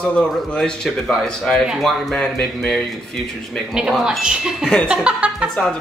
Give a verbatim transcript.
A little relationship advice. All right, yeah. If you want your man to maybe marry you in the future, just make him make a lunch. Make him a lunch. It sounds